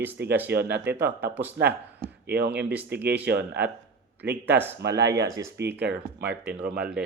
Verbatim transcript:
investigasyon at ito, tapos na yung investigation at ligtas, malaya si Speaker Martin Romualdez.